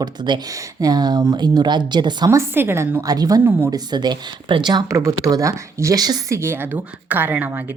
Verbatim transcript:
ಕೊಡ್ತದೆ, ಇನ್ನು ರಾಜ್ಯದ ಸಮಸ್ಯೆಗಳನ್ನು ಅರಿವನ್ನು ಮೂಡಿಸ್ತದೆ, ಪ್ರಜಾಪ್ರಭುತ್ವದ ಯಶಸ್ಸಿಗೆ ಅದು ಕಾರಣವಾಗಿದೆ.